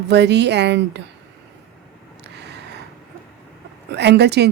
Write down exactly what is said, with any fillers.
worry and angle change